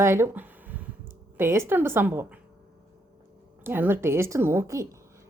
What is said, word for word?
എന്തായാലും ടേസ്റ്റ് ഉണ്ട് സംഭവം. ഞാനൊന്ന് ടേസ്റ്റ് നോക്കി